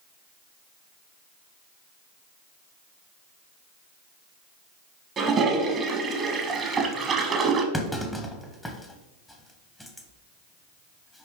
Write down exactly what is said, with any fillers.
(no speech)